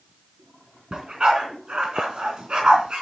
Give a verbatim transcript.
(no speech)